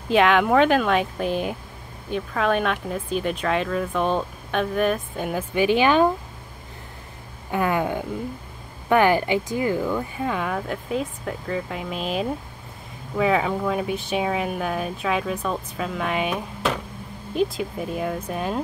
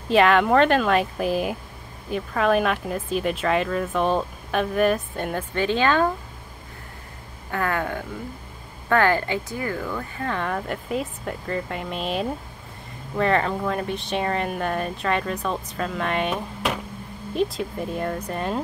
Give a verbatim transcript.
Yeah, more than likely, you're probably not going to see the dried result of this in this video. Um, but I do have a Facebook group I made where I'm going to be sharing the dried results from my YouTube videos in.